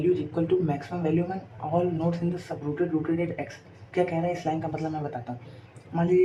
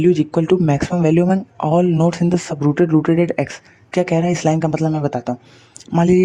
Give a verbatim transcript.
is equal to maximum value among all nodes in the subrouted rooted at x। क्या कह रहा है इस लाइन का मतलब मैं बताता हूँ। मान लीजिए